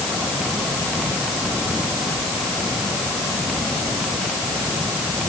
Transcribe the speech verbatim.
(no speech)